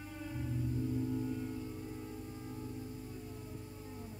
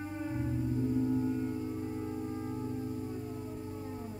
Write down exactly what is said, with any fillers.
(no speech)